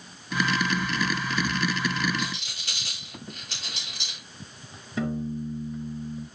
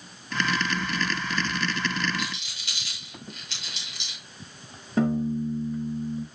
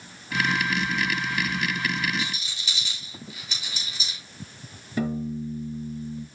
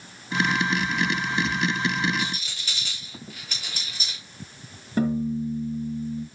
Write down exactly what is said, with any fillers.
(no speech)